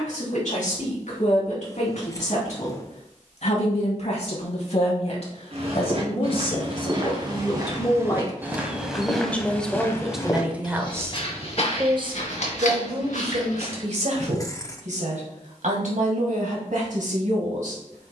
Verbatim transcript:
cracks of which I speak were but faintly perceptible, having been impressed upon the firm yet pleasant wood surface of what looked more like Granger's velvet than anything else. Of course, there will be things to be settled, he said, and my lawyer had better see yours.